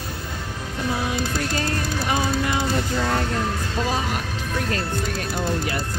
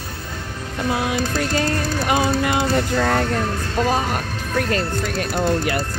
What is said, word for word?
Come on, free games. Oh no, the dragons blocked. Free games, free games. Oh yes.